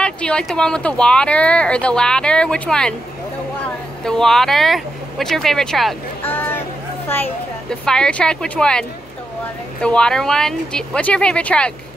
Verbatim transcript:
Do you like the one with the water or the ladder? Which one? The water. The water? What's your favorite truck? Uh, the fire truck. The fire truck? Which one? The water. The water one? Do you, what's your favorite truck?